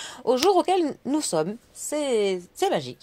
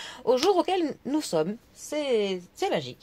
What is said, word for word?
Au jour auquel nous sommes, c'est magique.